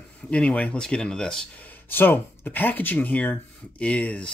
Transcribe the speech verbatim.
anyway, let's get into this. So the packaging here is